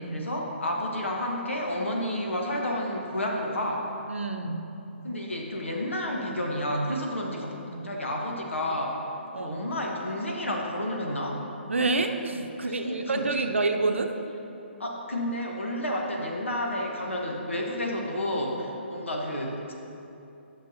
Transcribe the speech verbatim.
그래서 아버지랑 함께 어머니와 살던 고향으로 가. 음. 근데 이게 좀 옛날 배경이야. 그래서 그런지 갑자기 아버지가 그 엄마의 동생이랑 결혼을 했나? 왜? 그게 일반적인가 일본은? 아 근데 원래 완전 옛날에 가면은 외국에서도 뭔가 그